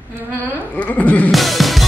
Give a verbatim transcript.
Mm-hmm.